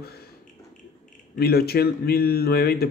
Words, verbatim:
mil novecientos veinte